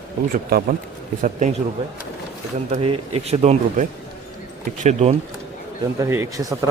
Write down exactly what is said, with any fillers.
बघू शकतो आपण हे सत्त्याऐंशी रुपये, त्याच्यानंतर हे एकशे दोन रुपये, एकशे दोन, त्यानंतर हे एकशे सतरा